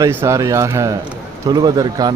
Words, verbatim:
சாரையாக தொழுவதற்கான